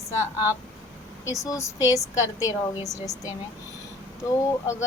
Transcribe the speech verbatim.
आप issues face करते रहोगे इस रिश्ते में। तो अगर